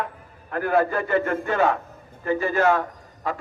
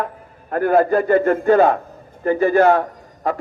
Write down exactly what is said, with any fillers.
आणि राज्याच्या जनतेला त्यांच्या ज्या